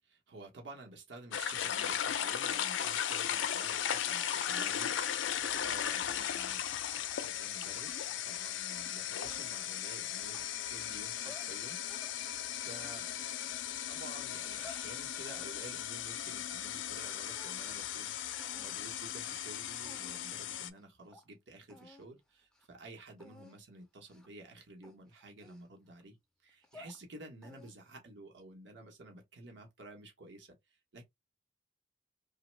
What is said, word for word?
هو طبعًا أنا باستخدم السوشيال ميديا كل يوم لإن أنا شغلي يعتبر أصلًا تكنولوجي، آآ أنا شغال مدرس، فطبعًا باتواصل مع أولياء الأمور كل يوم حرفيًا، فطبعًا يعني أحيانًا كده أولياء الأمور ممكن يفهموني بطريقة غلط، لإن أنا باكون مضغوط جدًا في شغلي، ولدرجة إن أنا خلاص جِبت آخري في إمم، الشغل، فأي حد منهم إمم، مثلًا يتصل بيّا آخر اليوم والّا حاجة لمّا أرُد عليه يحس كده إن أنا إمم. بازعّق له أو إن أنا مثلًا باتكلّم معاه بطريقة مش كويسة، لك